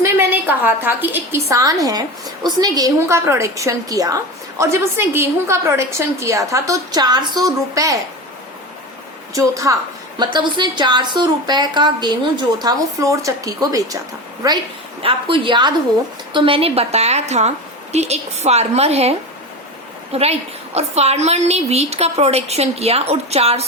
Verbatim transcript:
में मैंने कहा था कि एक किसान है, उसने गेहूं का प्रोडक्शन किया और जब उसने गेहूं का प्रोडक्शन किया था तो चार सौ रुपए जो था, मतलब उसने चार सौ रुपए का गेहूं जो था वो फ्लोर चक्की को बेचा था, राइट। आपको याद हो तो मैंने बताया था कि एक फार्मर है, राइट, और फार्मर ने व्हीट का प्रोडक्शन किया और चार